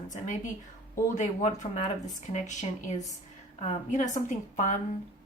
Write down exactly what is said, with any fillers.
And maybe all they want from out of this connection is, um, you know, something fun,